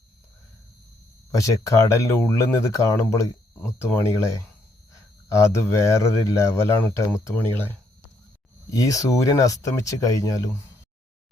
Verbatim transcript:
പക്ഷെ കടലിൻ്റെ ഉള്ളിൽ നിന്ന് ഇത് കാണുമ്പോൾ മുത്തുമണികളെ അത് വേറൊരു ലെവലാണ് കേട്ടോ മുത്തുമണികളെ. ഈ സൂര്യൻ അസ്തമിച്ച് കഴിഞ്ഞാലും